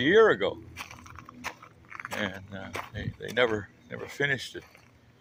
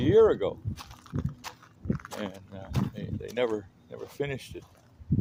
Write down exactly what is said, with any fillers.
a year ago, and uh, they, they never never finished it.